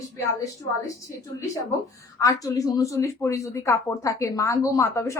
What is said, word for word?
বিয়াল্লিশ চুয়াল্লিশ ছেচল্লিশ এবং আটচল্লিশ উনচল্লিশ পরি যদি কাপড় থাকে, মা গো মা তবে